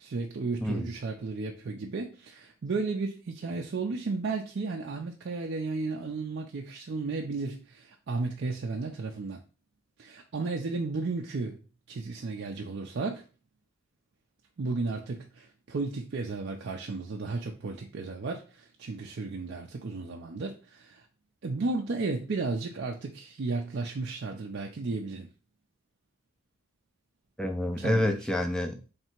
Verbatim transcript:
Sürekli uyuşturucu Hımm. şarkıları yapıyor gibi. Böyle bir hikâyesi olduğu için belki, hani, Ahmet Kaya ile yan yana anılmak yakıştırılmayabilir Ahmet Kaya sevenler tarafından. Ama Ezhel'in bugünkü çizgisine gelecek olursak, bugün artık politik bir Ezhel var karşımızda. Daha çok politik bir Ezhel var. Çünkü sürgünde artık uzun zamandır. E, burada evet birazcık artık yaklaşmışlardır belki diyebilirim. Eee, Sen ne evet, diyorsun? yani